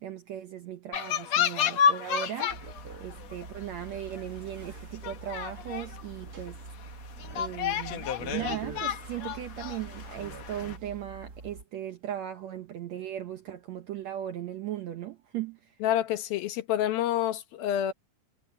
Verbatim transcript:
Digamos que ese es mi trabajo soñado por ahora. Este, pues nada, me vienen bien este tipo de trabajos y pues eh, nada, pues siento que también es todo un tema este el trabajo, emprender, buscar como tu labor en el mundo, ¿no? Claro que sí. Y si podemos eh,